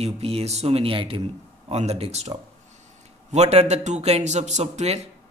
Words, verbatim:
U P S, so many items on the desktop. What are the two kinds of software?